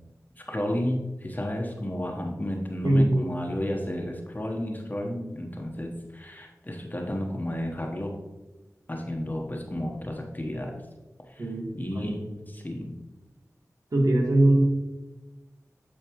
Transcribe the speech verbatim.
scrolling, si sabes, como bajan, metiéndome como algo y hacer scrolling y scrolling, entonces estoy tratando como de dejarlo haciendo pues como otras actividades. Y sí, ¿Tú tienes un,